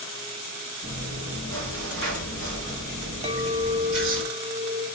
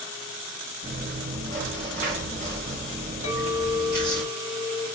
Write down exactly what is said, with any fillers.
(no speech)